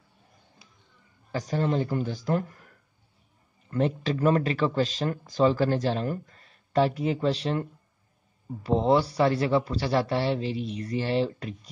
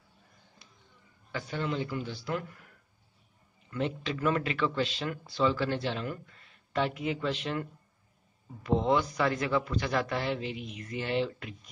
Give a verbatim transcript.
अस्सलाम वालेकुम दोस्तों, मैं एक ट्रिग्नोमेट्री का क्वेश्चन सॉल्व करने जा रहा हूं ताकि ये क्वेश्चन बहुत सारी जगह पूछा जाता है, वेरी इजी है, ट्रिकी